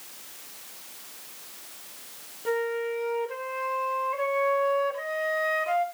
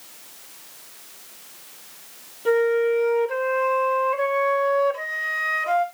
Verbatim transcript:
(no speech)